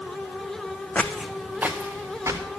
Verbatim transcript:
(no speech)